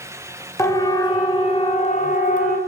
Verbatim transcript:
(no speech)